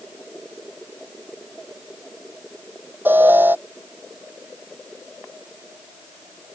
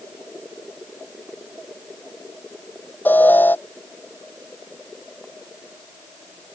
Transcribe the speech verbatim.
(no speech)